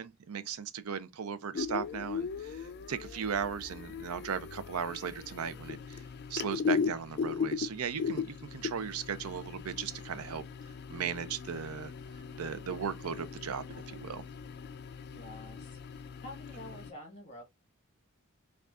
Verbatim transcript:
it makes sense to go ahead and pull over to stop now and take a few hours, and, and I'll drive a couple hours later tonight when it slows back down on the roadways. So yeah, you can you can control your schedule a little bit just to kind of help manage the the the workload of the job, if you will. Yes. How many hours on the road?